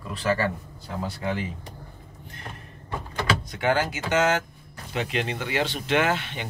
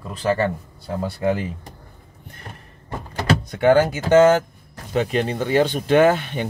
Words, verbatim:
kerusakan sama sekali. Sekarang kita bagian interior sudah, yang